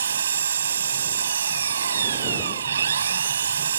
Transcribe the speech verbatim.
(no speech)